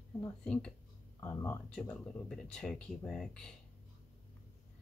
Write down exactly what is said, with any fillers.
And I think I might do a little bit of turkey work